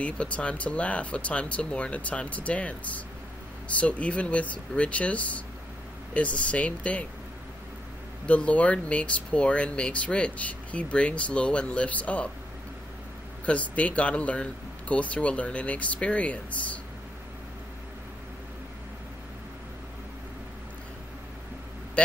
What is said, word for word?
a time to laugh, a time to mourn, a time to dance. So even with riches, is the same thing. The Lord makes poor and makes rich. He brings low and lifts up. Because they got to learn, go through a learning experience.